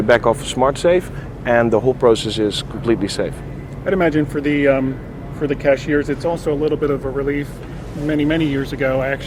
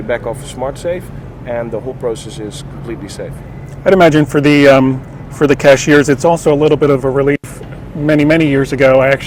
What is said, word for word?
back office smart safe, and the whole process is completely safe. I'd imagine for the um, for the cashiers, it's also a little bit of a relief. Many, many years ago, I actually